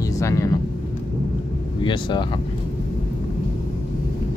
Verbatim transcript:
一三年了，五月十二号。